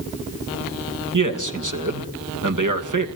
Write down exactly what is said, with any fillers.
Yes, he said, and they are fair.